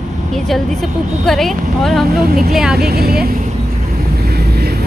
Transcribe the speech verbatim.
ये जल्दी से पुप्पू करे और हम लोग निकले आगे के लिए।